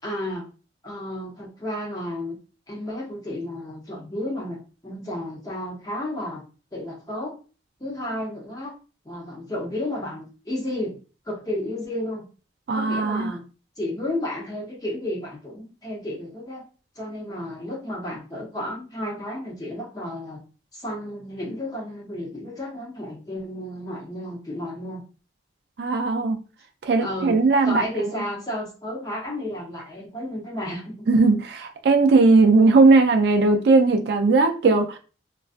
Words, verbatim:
À, ờ, thật ra là em bé của chị là trộm vía mà anh chàng trai khá là tỷ lệ tốt. Thứ hai nữa là bạn trộm vía là bạn easy, cực kỳ easy luôn. Có nghĩa là Wow. chị hướng bạn theo cái kiểu gì bạn cũng theo chị được hết á. Cho nên là lúc mà bạn cỡ khoảng hai tháng thì chị đã bắt đầu là săn những cái con quỷ, những cái chất ngắn hạn trên ngoại nhau chị làm nha. Wow. Thế thế Ừ, là còn em thì bạn sao? Sau sáu tháng đi làm lại em thấy như thế nào? em thì hôm nay là ngày đầu tiên thì cảm giác kiểu